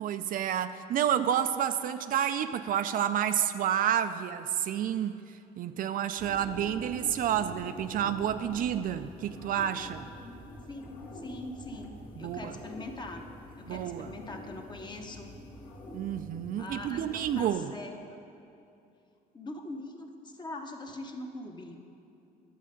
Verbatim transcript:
Pois é. Não, eu gosto bastante da I P A, que eu acho ela mais suave, assim. Então, eu acho ela bem deliciosa. De repente, é uma boa pedida. O que que tu acha? Sim, sim, sim. Eu Boa. quero experimentar. Eu quero Boa. experimentar, que eu não conheço. Uhum. Ah, e pro domingo? Domingo, o que você acha da gente no clube?